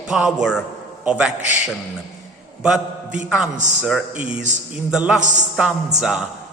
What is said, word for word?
power of action. But the answer is in the last stanza